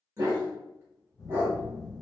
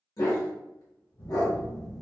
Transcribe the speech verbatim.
(no speech)